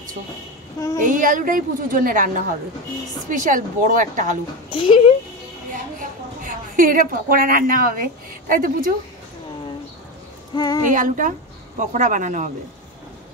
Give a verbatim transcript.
এই আলুটাই পুচুর জন্য রান্না হবে, স্পেশাল বড় একটা আলু। এটা পকোড়া রান্না হবে, তাই তো পুচু? এই আলুটা পকোড়া বানানো হবে।